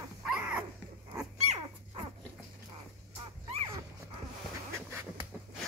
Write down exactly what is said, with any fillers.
(no speech)